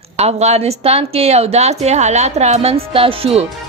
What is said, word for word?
افغانستان کې یو داسې حالت رامنځته شو